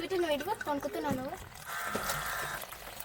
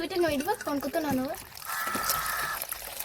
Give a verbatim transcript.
వీటిని ఇటుగా కొనుక్కుతున్నాను.